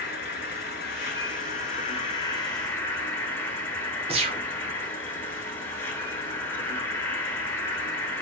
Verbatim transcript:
(no speech)